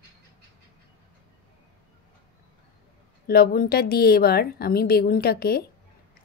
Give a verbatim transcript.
লবণটা দিয়ে এবার আমি বেগুনটাকে